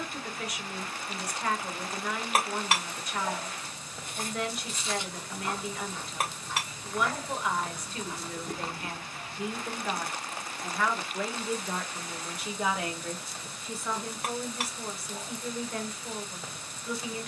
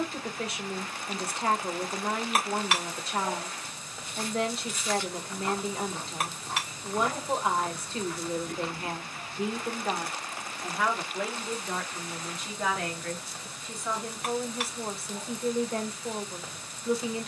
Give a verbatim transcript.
looked at the fisherman and his tackle with the naive wonder of a child, and then she said in a commanding undertone, wonderful eyes, too, the little thing had, deep and dark, and how the flame did dart from them when she got angry. She saw him pulling his horse and eagerly bent forward, looking into